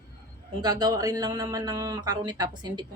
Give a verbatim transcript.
Kung gagawa rin lang naman ng macaroni tapos hindi ko